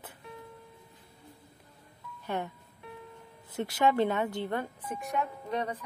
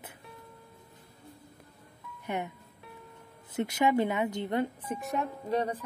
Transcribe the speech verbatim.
है। शिक्षा बिना जीवन शिक्षा व्यवस्था